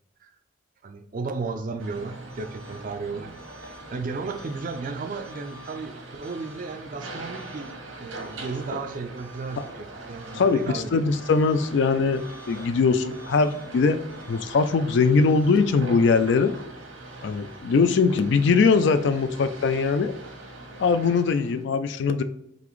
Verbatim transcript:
Hani o da muazzam bir olay. Gerçekten tarihi olarak. Yani genel olarak da güzel yani ama yani tabii o ilde yani gastronomik bir e, gezi daha şey güzel çıkıyor. Yani Tabii daha ister istemez yani e, gidiyorsun. Her bir de mutfağı çok zengin olduğu için bu yerlerin hani diyorsun ki bir giriyorsun zaten mutfaktan yani. Abi bunu da yiyeyim. Abi şunu da